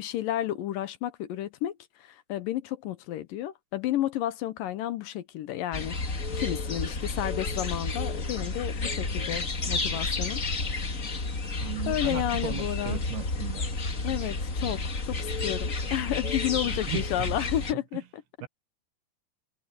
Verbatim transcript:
bir şeylerle uğraşmak ve üretmek e, beni çok mutlu ediyor. E, Benim motivasyon kaynağım bu şekilde. Yani kimisinin işte serbest zamanda, benim de bu şekilde motivasyonum. Öyle Sanat yani olmak Buğra. istiyorsun aslında. Evet, çok çok istiyorum. Bir gün olacak inşallah.